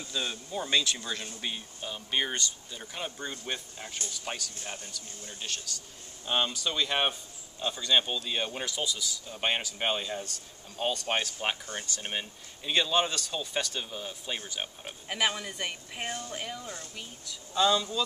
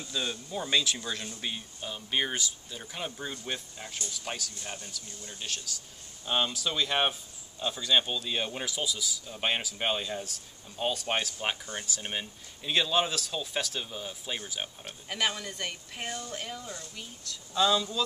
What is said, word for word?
The more mainstream version will be um, beers that are kind of brewed with actual spice you would have in some of your winter dishes. Um, so we have, uh, for example, the uh, Winter Solstice uh, by Anderson Valley has um, allspice, blackcurrant, cinnamon, and you get a lot of this whole festive uh, flavors out, out of it. And that one is a pale ale or a wheat? Or? Um, well,